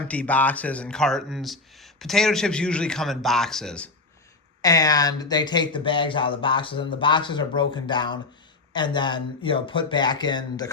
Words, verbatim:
empty boxes and cartons. Potato chips usually come in boxes. And they take the bags out of the boxes, and the boxes are broken down and then, you know, put back in the